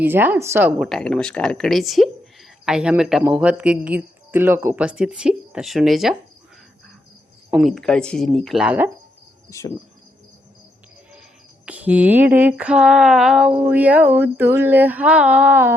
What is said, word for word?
जा सब गोटा के नमस्कार करै छी। आई हम एक महुहत के गीत ल के उपस्थित छी त सुने जाओ। उम्मीद करै छी जे नीक लागत। सुनो। खीर खाऊ यौ दुल्हा